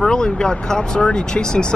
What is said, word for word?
Early, we got cops already chasing some